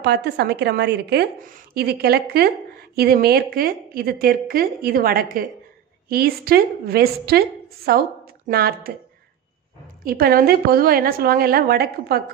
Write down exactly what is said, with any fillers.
பார்த்து சமைக்கிற மாதிரி இருக்குது. இது கிழக்கு, இது மேற்கு, இது தெற்கு, இது வடக்கு, ஈஸ்ட்டு, வெஸ்ட்டு, சவுத், நார்த்து. இப்போ வந்து பொதுவாக என்ன சொல்லுவாங்க, எல்லாம் வடக்கு பக்கம்